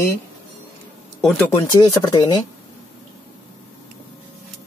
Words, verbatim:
Untuk kunci seperti ini.